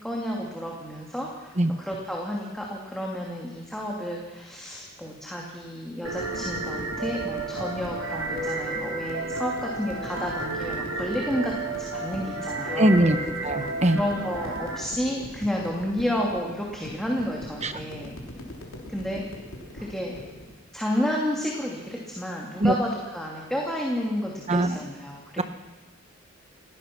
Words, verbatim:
거냐고 물어보면서 네. 어 그렇다고 하니까 어 그러면은 이 사업을 뭐 자기 여자친구한테 뭐 전혀 그런 거 있잖아요. 뭐 왜 사업 같은 게 받아 넘기면 막 권리금 같이 받는 게 있잖아요. 네네. 맞아요. 예. 그런 거 없이 그냥 넘기라고 이렇게 얘기를 하는 거예요, 저한테. 근데 그게 장난식으로 얘기를 했지만 누가 네. 봐도 그 안에 뼈가 있는 거 아. 느껴지잖아요. 그래